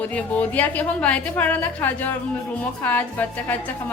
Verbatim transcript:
বৌদি বৌদি আর কেমন বানাইতে পারো না, খাওয়া যাওয়ার রুমও খাজ বাচ্চা কাচ্চা